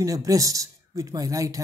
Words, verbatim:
in her breasts with my right hand.